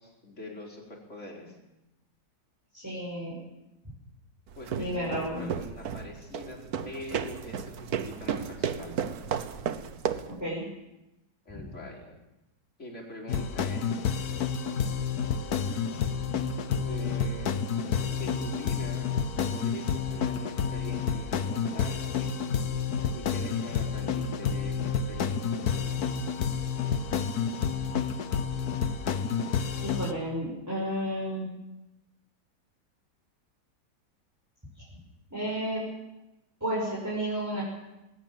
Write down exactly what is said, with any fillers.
de los superpoderes. Sí. Pues dime, Raúl. No está parecida, pero es un poquito más actual. Ok. Right. Y la pregunta es, eh, si tu vida podría ser una experiencia importante y qué lección aprendiste de esa experiencia. Híjole, uh, eh, pues he tenido una